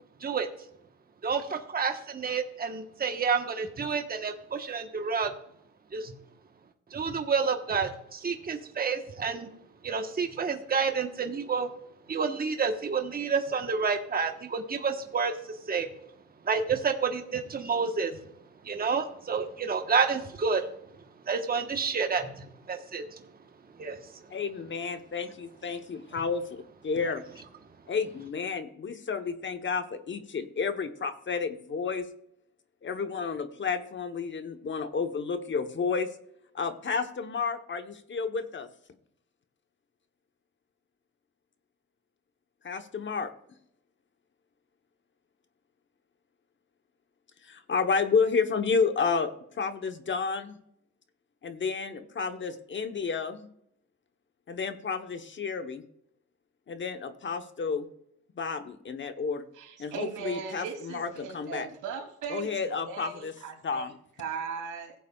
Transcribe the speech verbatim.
Do it. Don't procrastinate and say, yeah, I'm going to do it, and then push it under the rug. Just do the will of God. Seek his face and, you know, seek for his guidance, and he will he will lead us. He will lead us on the right path. He will give us words to say. Like just like what he did to Moses, you know? So, you know, God is good. I just wanted to share that message. Yes. Amen. Thank you. Thank you. Powerful share. Amen. We certainly thank God for each and every prophetic voice. Everyone on the platform, we didn't want to overlook your voice. Uh, Pastor Mark, are you still with us? Pastor Mark. All right, we'll hear from you, uh, Prophetess Dawn, and then Prophetess India, and then Prophetess Sherry, and then Apostle Bobby, in that order. And hopefully Amen. Pastor this Mark will come back. Go ahead, uh, Prophetess Dawn. God